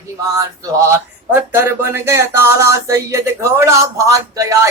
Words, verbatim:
बीमार सुहार पत्थर बन गया ताला, सैयद घोड़ा भाग गया